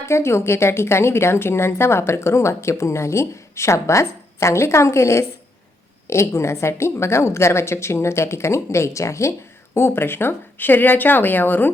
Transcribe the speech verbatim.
वाक्यात योग्य त्या ठिकाणी विरामचिन्हांचा वापर करून वाक्य पुन्हा लिही. शाब्बास, चांगले काम केलेस. एक गुणासाठी बघा उद्गारवाचक चिन्ह त्या ठिकाणी द्यायचे आहे. उ प्रश्न, शरीराच्या अवयवावरून